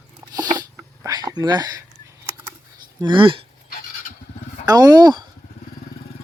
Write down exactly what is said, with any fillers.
ไปเมื่อเอา